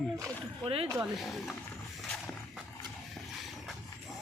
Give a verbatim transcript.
একটু পরে জল এসে